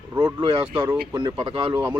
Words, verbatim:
రోడ్లు వేస్తారు, కొన్ని పథకాలు అమలు